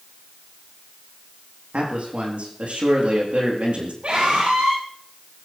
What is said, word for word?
Hapless ones, assuredly a bitter vengeance